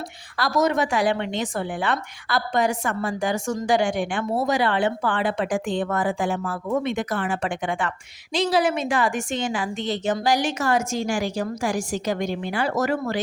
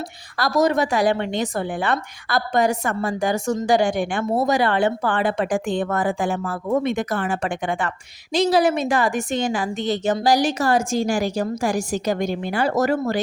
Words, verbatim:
அபூர்வ தலம்னே சொல்லலாம். அப்பர், சம்பந்தர், சுந்தரர் என மூவராலும் பாடப்பட்ட தேவார தலமாகவும் இது காணப்படுகிறதா. நீங்களும் இந்த அதிசய நந்தியையும் மல்லிகார்ஜுனரையும் தரிசிக்க விரும்பினால் ஒரு முறை